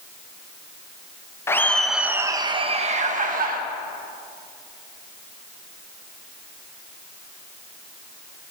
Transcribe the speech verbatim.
(no speech)